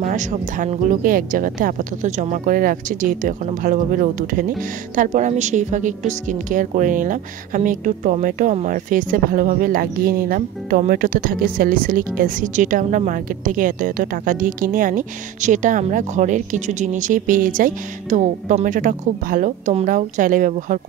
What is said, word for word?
মা সব ধানগুলোকে এক জায়গাতে আপাতত জমা করে রাখছে, যেহেতু এখনও ভালোভাবে রোদ ওঠেনি। তারপর আমি সেই ফাঁকে একটু স্কিন কেয়ার করে নিলাম। আমি একটু টমেটো আমার ফেসে ভালোভাবে লাগিয়ে নিলাম। টমেটোতে থাকে স্যালিসিলিক অ্যাসিড, যেটা আমরা মার্কেট থেকে এত এত টাকা দিয়ে কিনে আনি, সেটা আমরা ঘরের কিছু জিনিসেই পেয়ে যাই। তো টমেটোটা খুব ভালো, তোমরাও চাইলে ব্যবহার